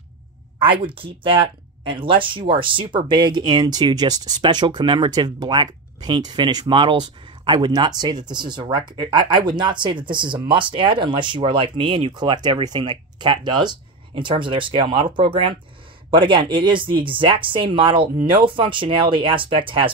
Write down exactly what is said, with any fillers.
I would keep that unless you are super big into just special commemorative black paint finish models. I would not say that this is a rec I, I would not say that this is a must-add unless you are like me and you collect everything that Cat does in terms of their scale model program. But again, it is the exact same model. No functionality aspect has